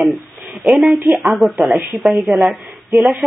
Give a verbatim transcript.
NIT আগরতলায় সিপাহীজলার জেলা